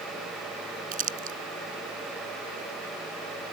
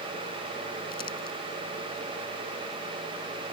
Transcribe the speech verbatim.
(no speech)